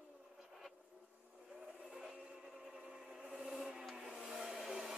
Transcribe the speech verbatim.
(no speech)